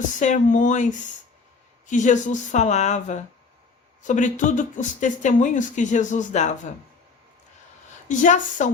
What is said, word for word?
sermões que Jesus falava, sobretudo os testemunhos que Jesus dava. Já São